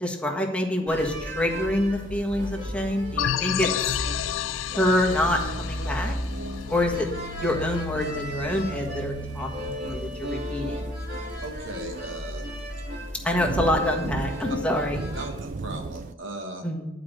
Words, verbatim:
describe maybe what is triggering the feelings of shame? Do you think it's her not coming back? Or is it your own words in your own head that are talking to you, that you're repeating? Okay. Uh, I know it's a lot to unpack. I'm sorry. No, no problem. Uh, mm-hmm.